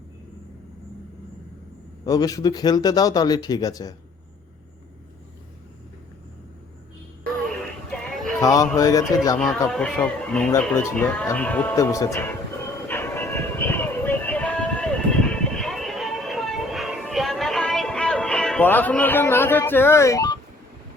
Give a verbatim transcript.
ওকে শুধু খেলতে দাও, তাহলে ঠিক আছে। খাওয়া হয়ে গেছে, জামা কাপড় সব নোংরা করেছিল, এখন পড়তে বসেছে। পড়াশোনার জন্য নাচ হচ্ছে। ওই